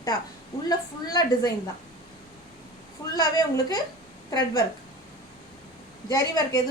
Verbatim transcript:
உள்ள ஃபுல்லாக டிசைன் தான், ஃபுல்லாகவே உங்களுக்கு த்ரெட் ஒர்க், ஜரி ஒர்க் எதுவும்